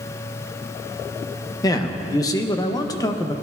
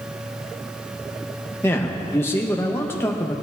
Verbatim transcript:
Now, you see, what I want to talk about